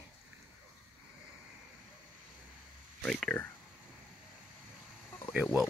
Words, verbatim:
Right there. Oh, it will.